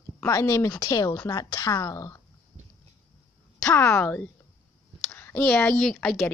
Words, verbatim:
My name is Tails, not Tal. Tal. Yeah, you, I get it.